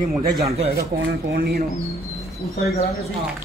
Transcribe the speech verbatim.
ਮੁੰਡੇ ਜਾਣਦੇ ਹੋਏਗਾ ਕੌਣ ਕੌਣ ਨਹੀਂ ਇਹਨੂੰ ਉਸ ਤਰ੍ਹਾਂ ਹੀ ਕਰਾਂਗੇ ਅਸੀਂ।